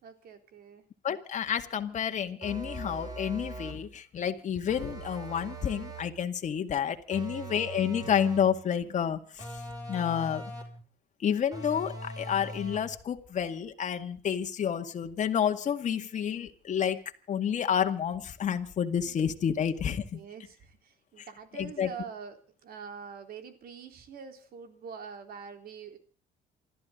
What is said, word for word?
Okay, okay. But uh, as comparing anyhow, anyway, like even uh, one thing I can say that anyway, any kind of like a uh, even though our in-laws cook well and tasty also, then also we feel like only our mom's hand food is tasty, right? Yes, that is Exactly. a, a very precious food, wa- where we